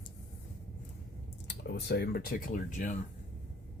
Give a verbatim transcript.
I would say in particular Jim.